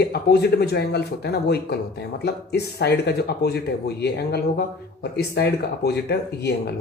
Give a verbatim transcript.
Opposite में जो angles होते हैं ना वो इक्वल होते हैं, मतलब इस साइड का जो अपोजिट है वो ये एंगल होगा और इस साइड का अपोजिट है ये एंगल होगा।